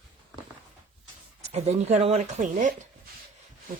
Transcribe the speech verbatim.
And then you're going to want to clean it with